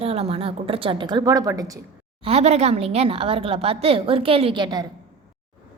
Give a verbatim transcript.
ஏராளமான குற்றச்சாட்டுகள் போடப்பட்டுச்சு. Abraham Lincoln அவர்களை பார்த்து ஒரு கேள்வி கேட்டார்.